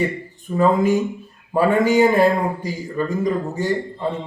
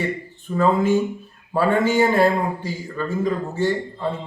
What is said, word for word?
सुनावणी माननीय न्यायमूर्ती रवींद्र घुगे आणि